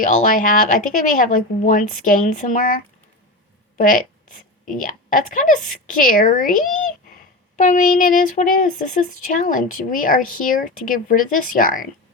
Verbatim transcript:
all I have. I think I may have like one skein somewhere. But yeah, that's kind of scary. But I mean, it is what it is. This is the challenge. We are here to get rid of this yarn.